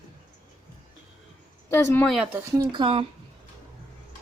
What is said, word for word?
To jest moja technika.